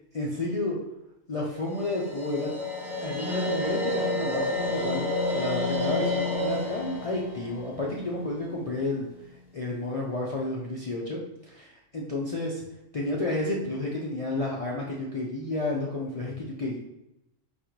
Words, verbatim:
Enseguida, la fórmula de juego era, aquí era adictivo. Aparte que yo me acuerdo que compré el, el Modern Warfare de dos mil dieciocho, entonces tenía otra vez ese plus de que tenía las armas que yo quería, los camuflajes que yo quería.